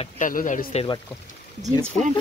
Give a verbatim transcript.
బట్టలు తడుస్తాయి పట్టుకో.